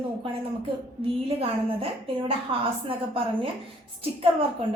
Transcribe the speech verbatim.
നോക്കുകയാണെങ്കിൽ നമുക്ക് വീല് കാണുന്നത്. പിന്നെ ഇവിടെ ഹാസ് എന്നൊക്കെ പറഞ്ഞ് സ്റ്റിക്കർ വർക്ക് ഉണ്ട്.